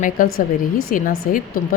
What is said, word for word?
मैं कल सवेरे ही सेना सहित तुम पर